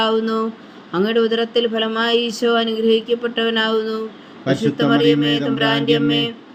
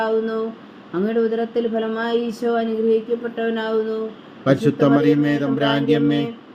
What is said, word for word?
ആവുന്നു. അങ്ങയുടെ ഉദരത്തിൽ ഫലമായി ഈശോ അനുഗ്രഹിക്കപ്പെട്ടവനാകുന്നു. പരിശുദ്ധ മറിയമേ തമ്പുരാന്റെ അമ്മേ,